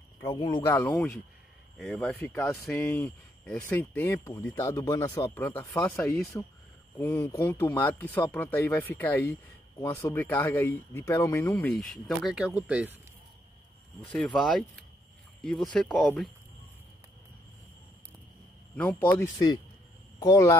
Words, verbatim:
para algum lugar longe, é, vai ficar sem, é, sem tempo de estar tá adubando a sua planta, faça isso com, com o tomate, que sua planta aí vai ficar aí com a sobrecarga aí de pelo menos um mês. Então o que é que acontece? Você vai e você cobre. Não pode ser colar